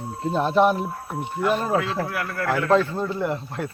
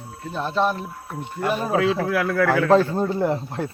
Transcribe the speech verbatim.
എനിക്ക് ഞാൻ ചാനൽ എനിക്ക് പൈസ ഒന്നും ഇടില്ല പൈസ